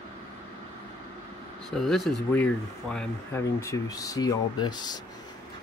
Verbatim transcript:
So this is weird why I'm having to see all this